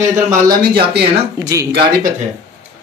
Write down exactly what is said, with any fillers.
इधर मोहल्ला में जाते हैं ना जी, गाड़ी पे थे